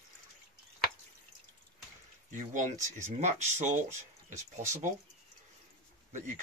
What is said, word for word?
You want as much salt as possible, but you